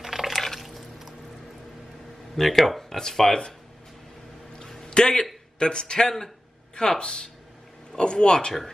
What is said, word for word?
There you go. That's five. Dang it! That's ten cups of water.